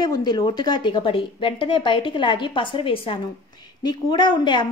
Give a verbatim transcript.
ఉంది లోతుగా దిగబడి వెంటనే బయటికి లాగి పసరు వేశాను. నీ కూడా ఉండే